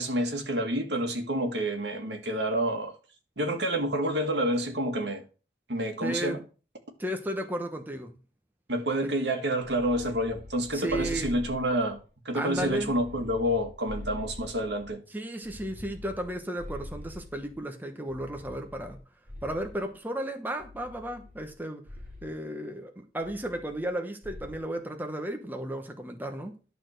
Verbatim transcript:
meses que la vi, pero sí como que me, me quedaron. Yo creo que a lo mejor volviéndola a ver, sí como que me, me, Sí, ¿cómo se llama? sí, estoy de acuerdo contigo. Me puede que ya quedar claro ese rollo. Entonces, ¿qué te parece si le Sí, echo una, ¿qué te parece si le ándale. echo un ojo y luego comentamos más adelante? Sí, sí, sí, sí, yo también estoy de acuerdo. Son de esas películas que hay que volverlas a ver para, para ver, pero pues órale, va, va, va, va. Este, eh, avísame cuando ya la viste y también la voy a tratar de ver y pues la volvemos a comentar, ¿no?